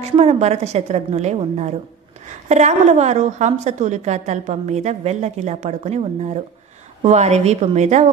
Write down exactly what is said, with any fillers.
లక్ష్మణ భరత శత్రుఘ్నులే ఉన్నారు. రాముల వారు హంసతూలిక తల్పం మీద వెల్లకిలా పడుకుని ఉన్నారు. వారి వీపు మీద